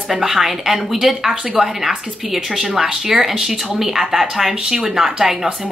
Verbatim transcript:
been behind. And we did actually go ahead and ask his pediatrician last year, and she told me at that time she would not diagnose him